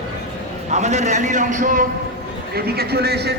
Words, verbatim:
আমাদের র্যালির অংশ এদিকে চলে এসে